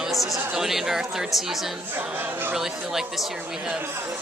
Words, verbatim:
This is going into our third season. Uh, we really feel like this year we have